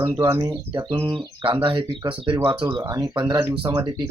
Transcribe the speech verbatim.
परंतु आम्ही त्यातून कांदा हे पीक कसं तरी वाचवलं आणि पंधरा दिवसामध्ये पीक